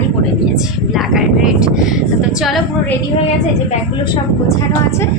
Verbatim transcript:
পরে নিয়েছি ব্ল্যাক আর রেড। তো চলো পুরো রেডি হয়ে গেছে, যে ব্যাগগুলো সব গোছানো আছে।